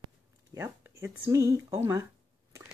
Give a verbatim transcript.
Yep, it's me, Oma.